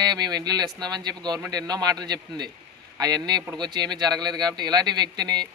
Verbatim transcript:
మేము ఇండ్లు ఇస్తున్నామని చెప్పి గవర్నమెంట్ ఎన్నో మాటలు చెప్తుంది, అవన్నీ ఇప్పటికొచ్చి ఏమీ జరగలేదు. కాబట్టి ఇలాంటి వ్యక్తిని